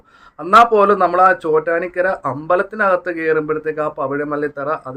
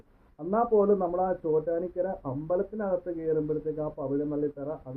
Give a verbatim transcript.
എന്നാൽ പോലും നമ്മൾ ആ ചോറ്റാനിക്കര അമ്പലത്തിനകത്ത് കയറുമ്പോഴത്തേക്ക് ആ പവിഴമല്ലിത്തറ അത്